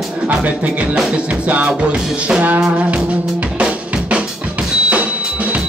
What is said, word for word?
I've been thinking like this since I was a child.